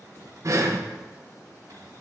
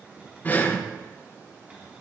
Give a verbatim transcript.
(no speech)